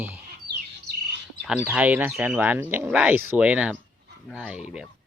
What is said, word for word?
พันธุ์ไทยนะแสนหวานยังไร่สวยนะครับไร่แบบ